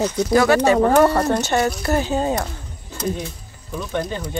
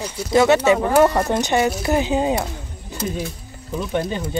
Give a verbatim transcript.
有个地不路好像车个遐呀。对对，不路本地好像。